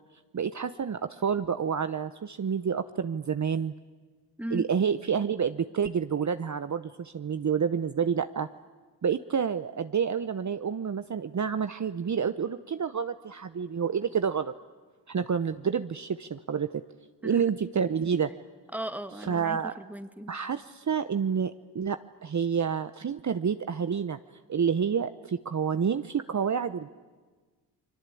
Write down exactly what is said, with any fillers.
بقيت حاسة إن الأطفال بقوا على السوشيال ميديا أكتر من زمان. إمم. الأها في أهالي بقت بتتاجر بولادها على برضه السوشيال ميديا، وده بالنسبة لي لأ. بقيت أتضايق أوي لمّا ألاقي أم مثلًا ابنها عمل حاجة كبيرة أوي تقول له: "كده غلط يا حبيبي." هو إيه اللي كده غلط؟ إحنا كنا بنتضرب بالشبشب حضرتك، إيه اللي أنتِ بتعمليه ده؟ آه، آه، ف أنا معاكِ في الpoint دي. فحاسة إن لأ، هي فين تربية أهالينا اللي هي في قوانين، في قواعد ال